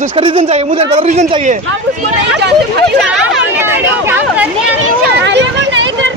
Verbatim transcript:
तो इसका रीजन चाहिए, मुझे बताओ रीजन चाहिए।